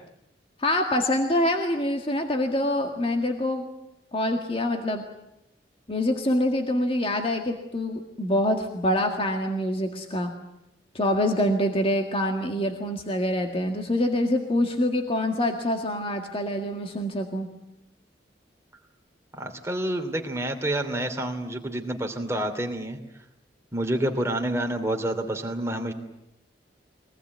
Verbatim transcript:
हाँ, पसंद तो है मुझे म्यूजिक सुनना, तभी तो मैंने तेरे को कॉल किया। मतलब म्यूजिक सुन रही थी तो मुझे याद आया कि तू बहुत बड़ा फैन है म्यूजिक्स का। चौबीस घंटे तेरे कान में ईयरफोन्स लगे रहते हैं, तो सोचा तेरे से पूछ लूँ कि कौन सा अच्छा सॉन्ग आजकल है जो मैं सुन सकूँ। आजकल देख, मैं तो यार नए सॉन्ग मुझे कुछ इतने पसंद तो आते नहीं है। मुझे क्या पुराने गाने बहुत ज्यादा पसंद, मैं हमेशा